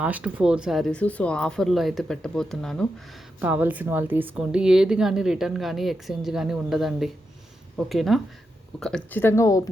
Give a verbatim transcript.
Last four saris. So ఆఫర్లో అయితే పెట్టబోతున్నాను, కావాల్సిన వాళ్ళు తీసుకోండి. ఏది కానీ రిటర్న్ కానీ ఎక్స్చేంజ్ కానీ ఉండదండి, ఓకేనా? ఖచ్చితంగా ఓపెన్